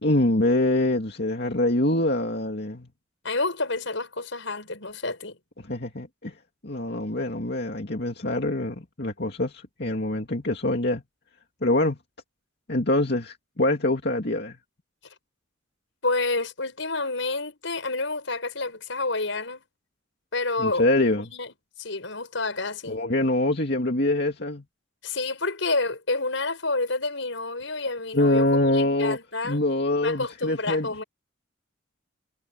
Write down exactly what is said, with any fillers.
Mm, ve, tú si eres rayuda, vale. A mí me gusta pensar las cosas antes, no sé a ti. No, no, hombre, no, hombre, hay que pensar las cosas en el momento en que son ya. Pero bueno, entonces, ¿cuáles te gustan a ti? A ver. Pues últimamente, a mí no me gustaba casi la pizza hawaiana, ¿En pero serio? sí, no me gustaba casi. ¿Cómo que no? Si siempre pides esa. Sí, porque es una de las favoritas de mi novio y a mi novio como le No, encanta, me no, tú sí le acostumbra a estás, comer.